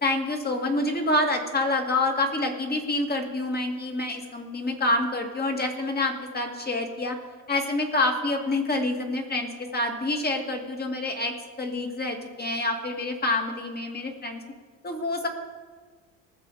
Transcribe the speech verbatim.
Thank you so much. मुझे भी बहुत अच्छा लगा और काफ़ी लकी भी फ़ील करती हूँ मैं कि मैं इस कंपनी में काम करती हूँ और जैसे मैंने आपके साथ शेयर किया, ऐसे मैं काफ़ी अपने कलीग्स, अपने फ्रेंड्स के साथ भी शेयर करती हूँ, जो मेरे एक्स कलीग्स रह चुके हैं या फिर मेरे फैमिली में, मेरे फ्रेंड्स में, तो वो सब